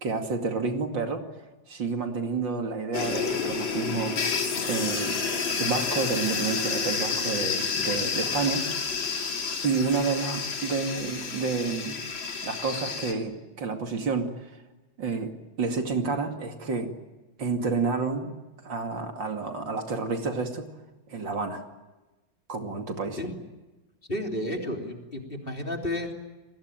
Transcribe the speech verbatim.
que hace terrorismo, pero sigue manteniendo la idea del supremacismo eh, vasco, de la independencia del vasco de, de, de España. Y una de, la, de, de las cosas que, que la oposición eh, les echa en cara es que entrenaron a, a, lo, a los terroristas estos en La Habana, como en tu país. Sí, sí, de hecho, imagínate